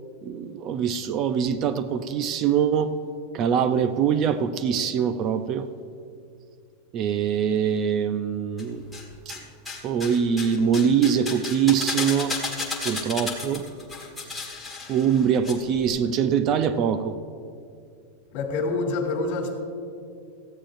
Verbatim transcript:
ho, vis- ho visitato pochissimo Calabria e Puglia, pochissimo proprio. E poi Molise pochissimo, purtroppo. Umbria pochissimo, Centro Italia poco. Beh, Perugia, Perugia